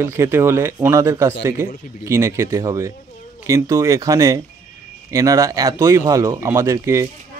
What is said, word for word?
খেতে হলে ওনাদের কাছ থেকে কিনে খেতে হবে। কিন্তু এখানে এনারা এতই ভালো, আমাদেরকে